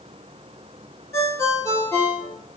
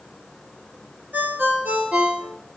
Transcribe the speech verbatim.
(no speech)